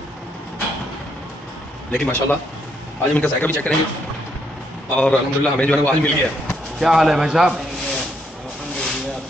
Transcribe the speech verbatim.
लेकिन माशाल्लाह आज हम इनका जायका भी चेक करेंगे और अल्हम्दुलिल्लाह हमें जो है वो आज मिल गया। क्या हाल है भाई साहब?